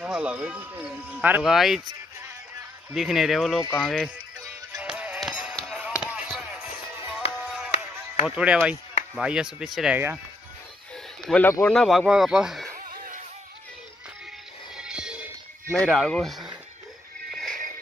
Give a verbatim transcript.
Guys दिख नहीं रहे वो लोग कहाँ गए। बहुत बढ़िया भाई, भाई ऐसे पीछे रह गया बोला पोड़ना भाग भाग आपा नहीं रहा वो।